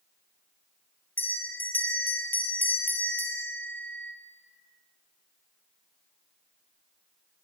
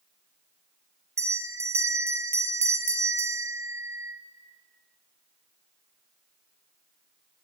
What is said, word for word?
(no speech)